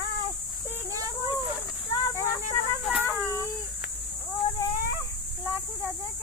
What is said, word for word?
লাঠি